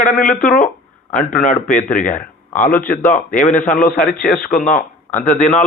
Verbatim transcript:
ఎక్కడ నిలుతురు అంటున్నాడు పేతురు గారు. ఆలోచిద్దాం, దేవుని సన్నిధిలో సరి చేసుకుందాం. అంత దినాలు